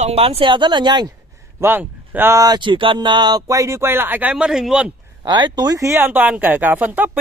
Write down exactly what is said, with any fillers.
Tòng bán xe rất là nhanh. Vâng, à, chỉ cần à, quay đi quay lại cái mất hình luôn. Đấy, túi khí an toàn kể cả phần tấp